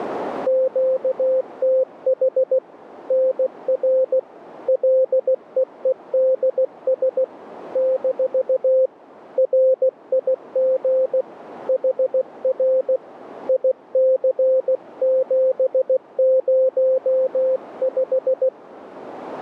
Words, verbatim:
(no speech)